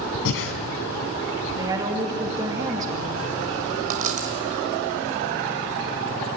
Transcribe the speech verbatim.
They had only put their hands on him.